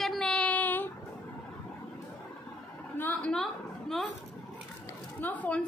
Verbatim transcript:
करने no no no no phone